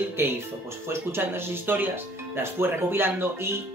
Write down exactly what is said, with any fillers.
¿Qué hizo? Pues fue escuchando esas historias, las fue recopilando y